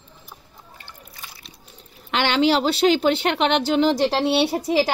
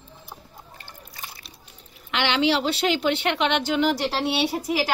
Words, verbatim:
আর আমি অবশ্যই পরিষ্কার করার জন্য যেটা নিয়ে এসেছি এটা